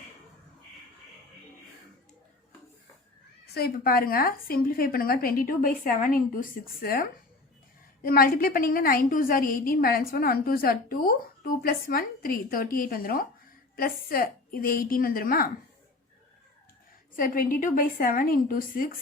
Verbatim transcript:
So இப்போ பாருங்கள், simplify பண்ணுங்கள். Twenty two by seven into six, இது மல்டிப்ளை பண்ணிங்கன்னா nine two jar eighteen, balance one, one two jar two, two plus one three, thirty eight வந்துடும். Plus இது eighteen வந்துடுமா? So twenty two by seven into six